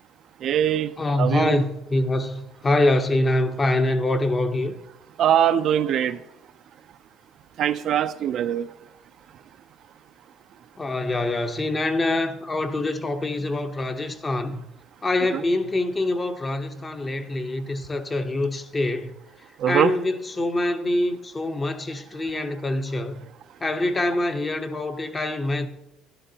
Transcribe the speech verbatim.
Hey, Uh, how are you? Hi, yes. Hi, Yasin. I'm fine. And what about you? I'm doing great. Thanks for asking, by the way. Uh, yeah, Yasin. And uh, our today's topic is about Rajasthan. I have been thinking about Rajasthan lately. It is such a huge state, Uh-huh. and with so many, so much history and culture. Every time I hear about it, I imagine